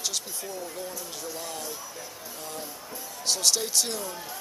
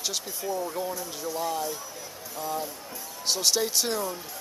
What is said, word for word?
just before we're going into July. Um, so stay tuned.